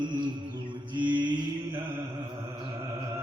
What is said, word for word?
বুঝি না।